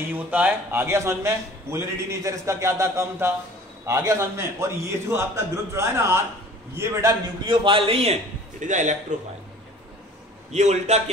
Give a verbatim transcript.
यही होता है। आ गया समझ में? पोलैरिटी नेचर इसका क्या था? कम था। आ गया समझ में? और ये जो आपका ग्रुप जुड़ा है ना आर, ये बेटा न्यूक्लियोफाइल नहीं है, इट इज अ इलेक्ट्रोफाइल। ये उल्टा